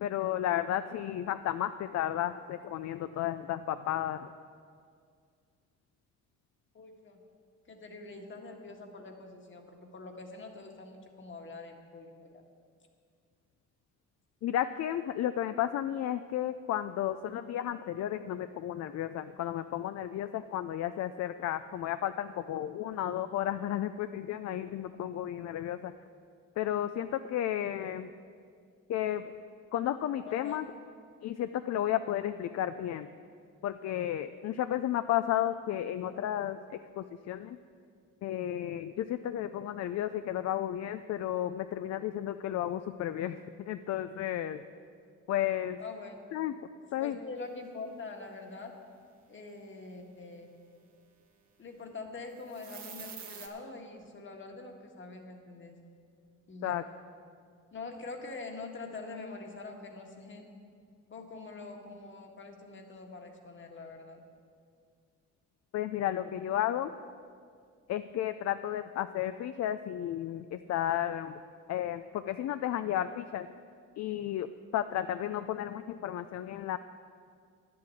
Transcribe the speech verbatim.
Pero la verdad sí, hasta más te tardas exponiendo todas estas papadas. Pucha, qué terrible. Y estás nerviosa por la exposición, porque por lo que sé no te gusta mucho como hablar en público ya. Mira que lo que me pasa a mí es que cuando son los días anteriores no me pongo nerviosa. Cuando me pongo nerviosa es cuando ya se acerca, como ya faltan como una o dos horas para la exposición, ahí sí me pongo bien nerviosa. Pero siento que, que conozco mi tema y siento que lo voy a poder explicar bien. Porque muchas veces me ha pasado que en otras exposiciones eh, yo siento que me pongo nerviosa y que no lo hago bien, pero me terminas diciendo que lo hago súper bien. Entonces, pues, Ah, bueno. eh, está Pues bien. es lo que importa, la verdad. Eh, eh, lo importante es como dejar los nervios de lado y solo hablar de lo que sabes, ¿me entendés? Y ya. Exacto. No, creo que no tratar de memorizar, aunque no sé, o como lo, como, cuál es tu método para exponer, la verdad. Pues mira, lo que yo hago es que trato de hacer fichas y estar, eh, porque si nos dejan llevar fichas y para tratar de no poner mucha información en la